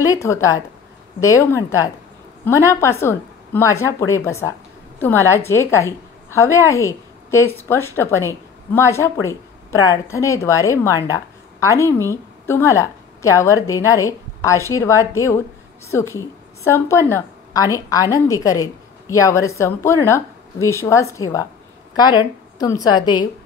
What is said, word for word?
प्रफुल्लित होतात. देव म्हणतात, मनापासून माझ्या पुढे बसा. तुम्हाला जे काही हवे आहे ते स्पष्टपणे माझ्या पुढे प्रार्थनेद्वारे मांडा आणि मी तुम्हाला त्यावर देणारे आशीर्वाद देऊन सुखी, संपन्न आणि आनंदी करेन. यावर संपूर्ण विश्वास ठेवा, कारण तुमचा देव